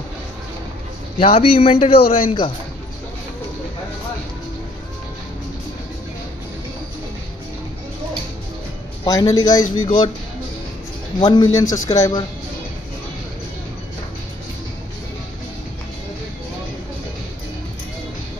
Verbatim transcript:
यहाँ भी इवेंटेड हो रहा है इनका। Finally guys we got one million subscriber.